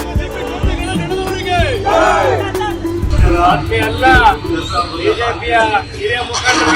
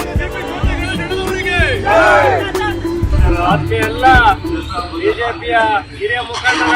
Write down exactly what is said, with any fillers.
ರಾತ್ರಿ ಎಲ್ಲ ಬಿಜೆಪಿಯ ಹಿರಿಯ ಮುಖಂಡರು